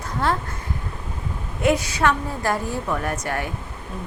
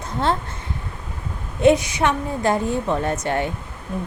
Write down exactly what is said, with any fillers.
কথা এর সামনে দাঁড়িয়ে বলা যায়।